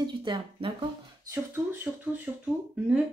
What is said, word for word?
du terme, d'accord? Surtout, surtout, surtout, ne